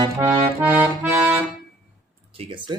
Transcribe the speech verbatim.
ঠিক আছে।